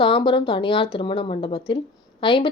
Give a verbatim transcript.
தாம்பரம் தனியார் திருமண மண்டபத்தில் ஐம்பத்தி